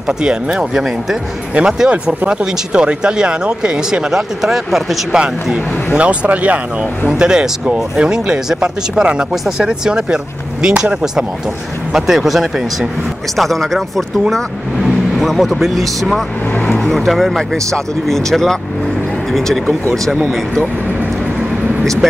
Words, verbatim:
P T M ovviamente, e Matteo è il fortunato vincitore italiano che insieme ad altri tre partecipanti, un australiano, un tedesco e un inglese, parteciperanno a questa selezione per vincere questa moto. Matteo, cosa ne pensi? È stata una gran fortuna, una moto bellissima, non ti avrei mai pensato di vincerla, di vincere il concorso al momento.